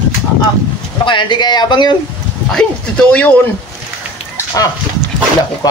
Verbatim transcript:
Ah, ano kaya? Hindi kaya yabang yun? Ay, totoo yun. Ah, naku ka.